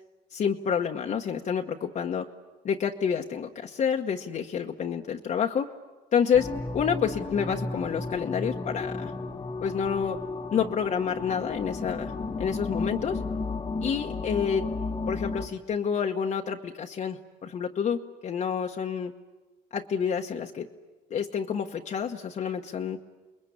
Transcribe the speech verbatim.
sin problema, ¿no? Sin estarme preocupando de qué actividades tengo que hacer, de si dejé algo pendiente del trabajo. Entonces, una, pues sí me baso como en los calendarios para, pues no, no programar nada en esa, en esos momentos. Y, eh, por ejemplo, si tengo alguna otra aplicación, por ejemplo, To Do, que no son actividades en las que estén como fechadas, o sea, solamente son